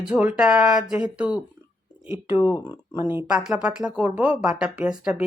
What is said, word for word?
ঝোলটা যেহেতু একটু মানে পাতলা পাতলা করব, বাটা পেঁয়াজটা